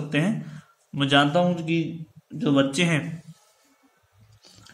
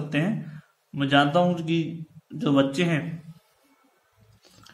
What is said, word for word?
सकते हैं। मैं जानता हूँ कि जो बच्चे हैं